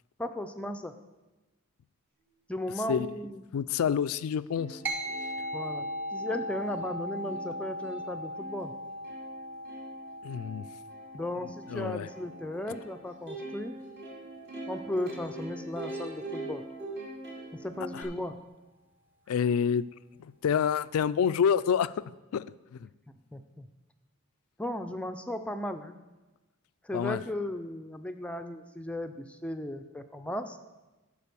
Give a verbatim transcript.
Pas forcément ça. Du moment C'est où, futsal aussi, je pense. voilà. Si un terrain abandonné, même, ça peut être un stade de football. Hmm. Donc, si tu as Ouais. laissé le terrain, tu n'as pas construit, on peut transformer cela en salle de football. Je ne sais pas si tu vois. Et t'es un, t'es un bon joueur, toi. Bon, je m'en sors pas mal, hein. C'est Pas vrai mal. que avec l'âge, si j'ai baissé les performances,